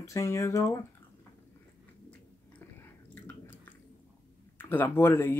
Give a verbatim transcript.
ten years old. Because I bought it a year.